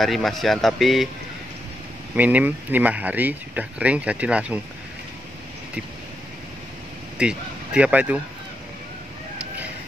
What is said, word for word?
hari Mas ya, tapi minim lima hari sudah kering, jadi langsung di, di, di apa itu